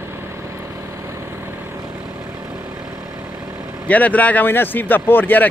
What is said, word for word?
Gyere, drágám, hogy ne szívd a por, gyere!